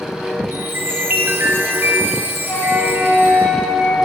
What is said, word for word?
(no speech)